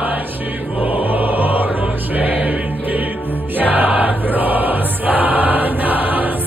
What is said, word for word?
Наші вороженьки, як роса на